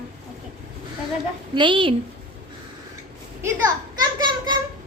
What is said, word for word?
Talaga? Lane. Dito. Come, come, come.